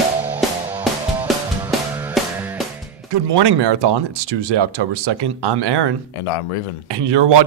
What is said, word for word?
Good morning, Marathon. It's Tuesday, October second. I'm Aaron. And I'm Raven. And you're watching